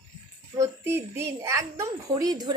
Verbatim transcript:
প্রতিদিন একদম ঘড়ি ধরে